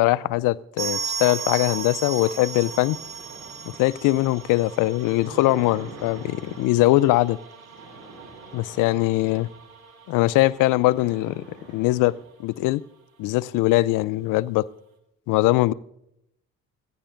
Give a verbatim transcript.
رايحة عايزة ت- تشتغل في حاجة هندسة وتحب الفن، وتلاقي كتير منهم كده فيدخلوا عمارة فبيزودوا العدد. بس يعني أنا شايف فعلا برضو إن ال- النسبة بتقل، بالذات في الولاد. يعني الولاد بط معظمهم